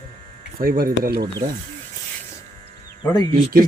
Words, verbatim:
fibre ಇದರಲ್ಲಿ ಹೊಡೆದ್ರೆ ನೋಡಿ